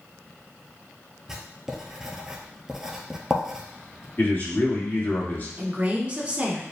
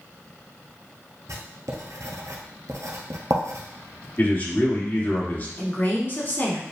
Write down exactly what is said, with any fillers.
It is really either of his. And grains of sand.